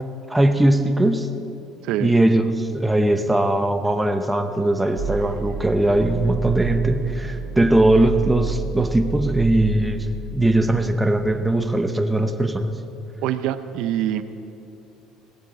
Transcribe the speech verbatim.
High Q Speakers. Sí. Y ellos, ahí está Juan Manuel Santos, ahí está Iván Duque, ahí hay un montón de gente de todos los, los, los tipos y, y ellos también se encargan de, de buscar las personas a las personas. Oiga, y